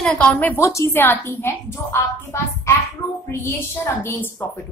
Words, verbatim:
account में वो चीजें आती हैं जो आपके पास एप्रोप्रिएशन अगेंस्ट प्रॉफिट